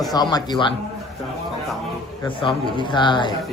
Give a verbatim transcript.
ซ้อมมากี่วันสองสามก็ซ้อมอยู่ที่ค่าย